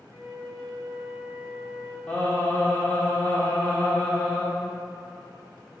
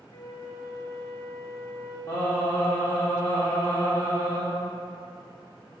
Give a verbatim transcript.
(no speech)